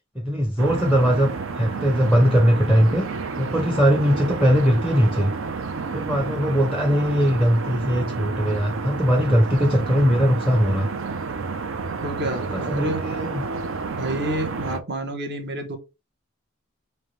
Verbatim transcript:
इतनी जोर से दरवाजा फेंकते हैं जब बंद करने के टाइम पे, ऊपर की सारी नीचे तो पहले गिरती है नीचे। फिर बाद में वो बोलता है अरे गलती से छूट गया। हाँ, तुम्हारी गलती के चक्कर में मेरा नुकसान हो रहा है। तो क्या? अरे, अरे भाई, आप मानोगे नहीं, मेरे दो